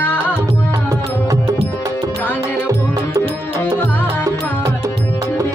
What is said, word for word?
(no speech)